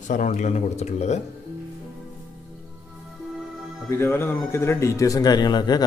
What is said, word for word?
സറൗണ്ടിലാണ് കൊടുത്തിട്ടുള്ളത്. അപ്പോൾ ഇതേപോലെ നമുക്കിതിൽ ഡീറ്റെയിൽസും കാര്യങ്ങളൊക്കെ